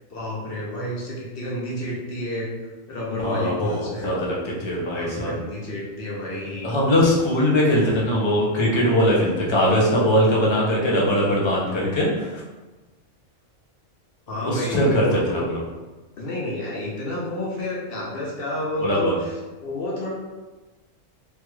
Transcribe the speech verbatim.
बाप रे भाई! उससे कितनी गंदी चीटती है रबड़ वाली हाँ बॉल बहुत से। ज्यादा लगते थे भाई बहुत साहब। गंदी चीटती है भाई। हम लोग स्कूल में खेलते थे ना, वो क्रिकेट बॉल खेलते, कागज का बॉल का बना करके रबड़ रबड़ बांध करके, हाँ उससे भाई वो करते थे तो, हम लोग। नहीं नहीं यार, इतना वो फिर कागज का वो मतलब रबड़। वो थोड़ा